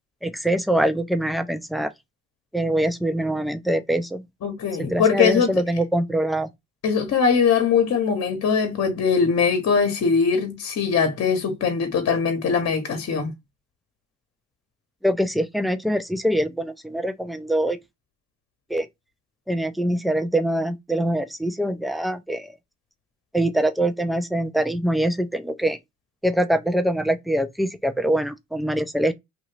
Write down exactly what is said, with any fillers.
exceso o algo que me haga pensar que voy a subirme nuevamente de peso. Ok, Sí, gracias a porque Dios eso eso lo te, tengo controlado. eso te va a ayudar mucho al momento después del médico decidir si ya te suspende totalmente la medicación. Lo que sí es que no he hecho ejercicio y él, bueno, sí me recomendó hoy que tenía que iniciar el tema de, de los ejercicios, ya que evitara todo el tema del sedentarismo y eso, y tengo que, que tratar de retomar la actividad física, pero bueno, con María Celeste